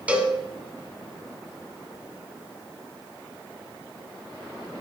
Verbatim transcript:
(no speech)